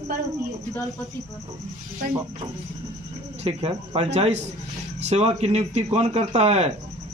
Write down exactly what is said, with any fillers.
पर होती है दलपति पर। ठीक है। पंचायत सेवा की नियुक्ति कौन करता है?